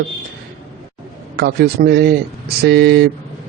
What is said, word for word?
काफ़ी उसमें से